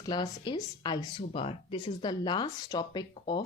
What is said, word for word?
class is isobar. This is the last topic of